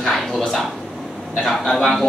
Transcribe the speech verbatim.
ขายโทรศัพท์นะครับการวาง